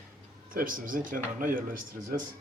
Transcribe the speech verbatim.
Tepsimizin kenarına yerleştireceğiz.